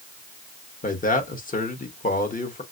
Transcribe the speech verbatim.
By that asserted equality of